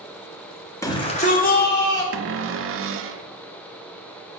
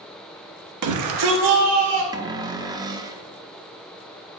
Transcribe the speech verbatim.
Come on!